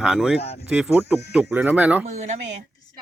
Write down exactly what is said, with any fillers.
อาหารวันนี้ซีฟู้ดจุกๆเลยนะแม่เนาะมือนะแม่